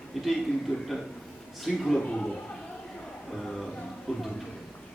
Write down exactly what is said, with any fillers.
এটাই কিন্তু একটা শৃঙ্খলাপূর্ণ পদ্ধতি।